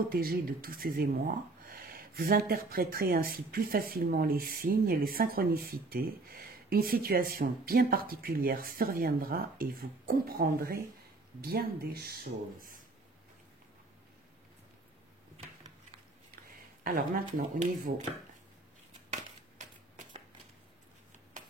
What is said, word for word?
protégé de tous ces émois. Vous interpréterez ainsi plus facilement les signes et les synchronicités. Une situation bien particulière surviendra et vous comprendrez bien des choses. Alors maintenant, au niveau